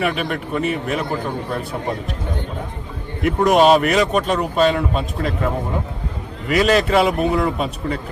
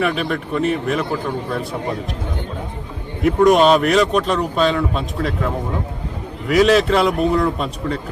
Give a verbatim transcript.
అడ్డం పెట్టుకొని వేల కోట్ల రూపాయలు సంపాదించుకున్నారు. ఇప్పుడు ఆ వేల కోట్ల రూపాయలను పంచుకునే క్రమంలో వేల ఎకరాల భూములను పంచుకునే